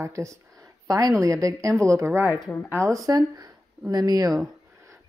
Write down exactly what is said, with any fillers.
practice. Finally, a big envelope arrived from Alison Lemieux.